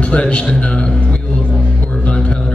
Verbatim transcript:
pledge that uh, we will, or Blind Pilot,